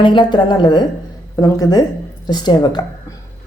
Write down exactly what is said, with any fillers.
ആണെങ്കിൽ അത്ര നല്ലത്. അപ്പോൾ നമുക്കിത് റെസ്റ്റ് ചെയ്യാൻ വെക്കാം.